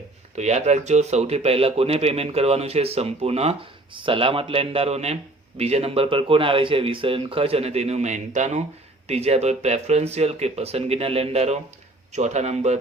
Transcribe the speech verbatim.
તો યાદ રાખજો, સૌથી પહેલાં કોને પેમેન્ટ કરવાનું છે? સંપૂર્ણ સલામત લેણદારોને. બીજા નંબર પર કોણ આવે છે? વિસર્જન ખર્ચ અને તેનું મહેનતાનું. ત્રીજા પર પ્રેફરન્શિયલ કે પસંદગીના લેણદારો. ચોથા નંબર